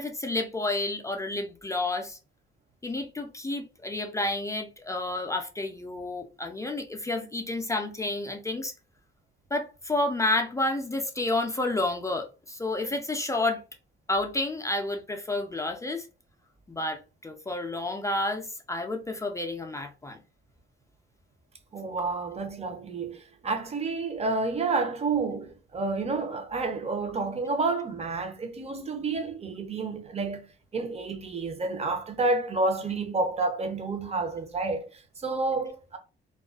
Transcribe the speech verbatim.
if it's a lip oil or a lip gloss, you need to keep reapplying it uh, after you, uh, you know, if you have eaten something and things. But for matte ones, they stay on for longer. So if it's a short outing, I would prefer glosses. But for long hours, I would prefer wearing a matte one. Oh wow, that's lovely. Actually, uh, yeah, true. Uh, you know, and uh, talking about maths, it used to be in eighteen, like in eighties, and after that, gloss really popped up in two thousands, right? So